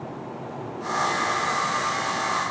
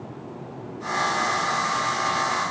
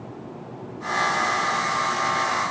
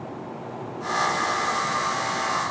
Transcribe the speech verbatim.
(no speech)